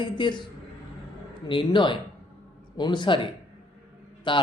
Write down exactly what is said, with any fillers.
নির্ণয় অনুসারে তার